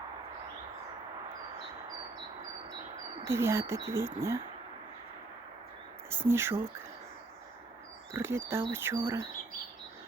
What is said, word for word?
дев'яте квітня. Сніжок пролітав вчора